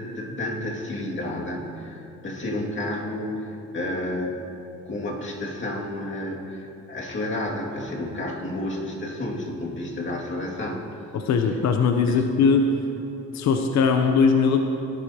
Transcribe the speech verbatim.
tanta cilindrada para ser um carro uh, com uma prestação uh, acelerada, para ser um carro com boas prestações do ponto de vista da aceleração. Ou seja, estás-me a dizer que se fosse se calhar um dois mil